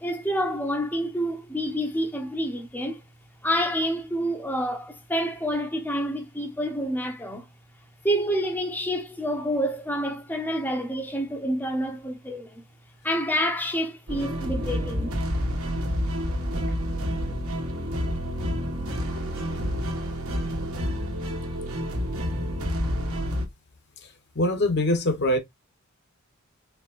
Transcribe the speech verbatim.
Instead of wanting to be busy every weekend, I aim to uh, spend quality time with people who matter. Simple living shifts your goals from external validation to internal fulfillment, and that shift feels liberating. One of the biggest surprise